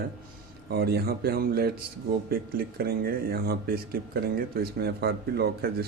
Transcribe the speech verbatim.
है और यहाँ पे हम लेट्स गो पे क्लिक करेंगे, यहाँ पे स्किप करेंगे तो इसमें एफ आर पी लॉक है जिस